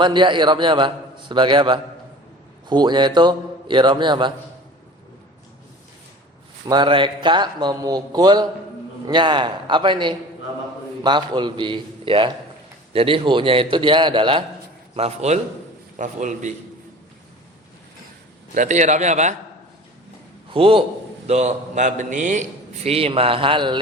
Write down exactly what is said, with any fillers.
Dia i'rabnya apa? Sebagai apa? Hu-nya itu i'rabnya apa? Mereka memukulnya. Apa ini? Maf'ul bi, ya. Jadi hu-nya itu dia adalah maf'ul maf'ul bi. Berarti i'rabnya apa? Hu do mabni fi mahal